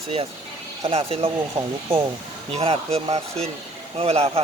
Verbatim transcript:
เซียสขนาดเส้นรอบวงของลูกโป่งมีขนาดเพิ่มมากขึ้นเมื่อเวลาผ่าน